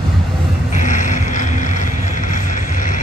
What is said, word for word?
(no speech)